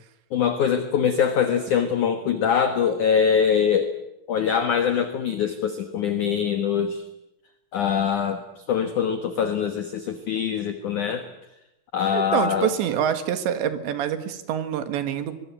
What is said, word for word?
Uma coisa que eu comecei a fazer esse ano, tomar um cuidado, é olhar mais a minha comida, tipo assim, comer menos, ah, principalmente quando eu não tô fazendo exercício físico, né? Então, tipo Ah, assim, eu acho que essa é, é mais a questão, não não é nem do